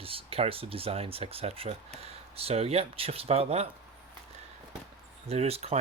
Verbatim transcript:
character designs, et cetera. So yeah, chuffed about that. There is quite